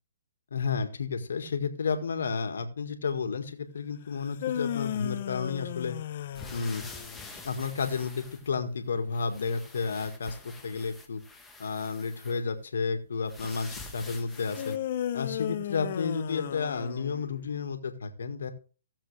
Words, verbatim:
হ্যাঁ, ঠিক আছে। সেক্ষেত্রে আপনারা আপনি যেটা বললেন সেক্ষেত্রে কিন্তু মনে হচ্ছে যে আপনার ঘুমের কারণেই আসলে উম আপনার কাজের মধ্যে একটু ক্লান্তিকর ভাব দেখা যাচ্ছে আ কাজ করতে গেলে একটু আ লেট হয়ে যাচ্ছে, একটু আপনার মানসিক চাপের মধ্যে আছেন। আ সেক্ষেত্রে আপনি যদি একটা নিয়ম রুটিনের মধ্যে থাকেন দে